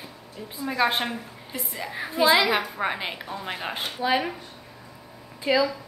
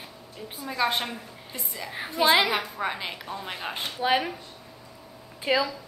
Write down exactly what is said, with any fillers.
Oops. Oh my gosh, I'm, this, please One, don't have rotten egg. Oh my gosh. One, two,